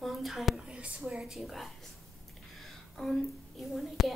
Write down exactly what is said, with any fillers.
long time, I swear to you guys. Um, you want to get